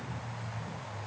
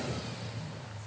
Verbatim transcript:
(no speech)